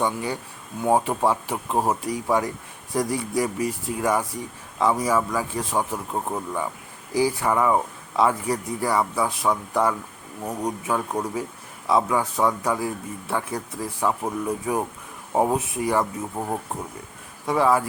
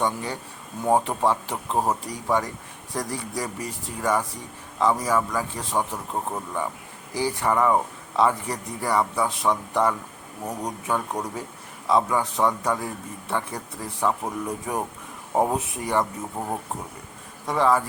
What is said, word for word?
সঙ্গে মত পার্থক্য হতেই পারে, সেদিক দিয়ে বৃশ্চিক রাশি আমি আপনাকে সতর্ক করলাম। এছাড়াও আজকের দিনে আপনার সন্তান মুখ উজ্জ্বল করবে, আপনার সন্তানের বিদ্যাক্ষেত্রে সাফল্য যোগ অবশ্যই আপনি উপভোগ করবেন। তবে আজ